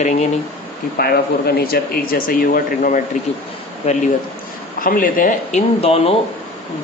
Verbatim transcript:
करेंगे नहीं कि पाई बाय फोर का नेचर एक जैसा ही होगा ट्रिग्नोमेट्री की वैल्यू है। तो हम लेते हैं इन दोनों